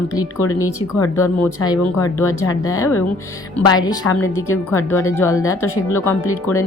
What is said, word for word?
complete করে নিয়েছি ঘর দুয়ার মোছা এবং ঘর দুয়ার ঝাড় দেওয়া এবং বাইরের সামনের দিকে ঘর দুয়ারে জল দেওয়া, তো সেগুলো কমপ্লিট করে